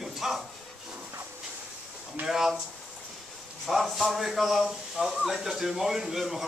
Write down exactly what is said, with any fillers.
Takk. Þannig að þar þarf eitthvað að leggjast yfir málinu. Við erum að fara